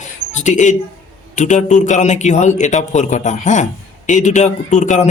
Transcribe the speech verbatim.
যদি এই দুটা টুর কারণে কি হয়, এটা ফোর কাটা। হ্যাঁ, এই দুটা টুর কারণে